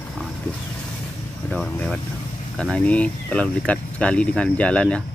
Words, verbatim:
Aduh, ada orang lewat karena ini terlalu dekat sekali dengan jalan ya.